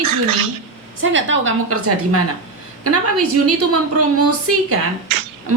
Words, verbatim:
Miss Yuni, saya nggak tahu kamu kerja di mana. Kenapa Miss Yuni itu mempromosikan